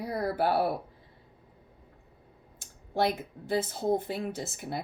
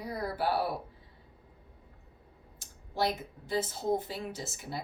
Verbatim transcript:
her about, like, this whole thing disconnected